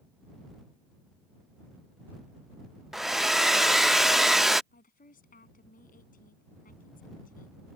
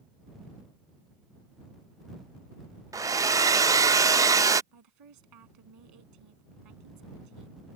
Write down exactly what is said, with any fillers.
By the first act of May eighteenth, nineteen seventeen,